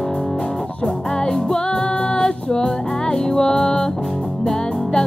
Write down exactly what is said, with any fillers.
说爱我，说爱我，难道